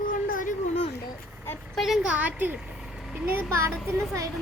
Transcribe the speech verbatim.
കൊണ്ട് ഒരു ഗുണമുണ്ട്, എപ്പോഴും കാറ്റ് കിട്ടും. പിന്നെ ഇത് പാടത്തിന്റെ സൈഡ്